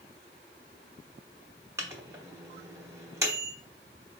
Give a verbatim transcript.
(no speech)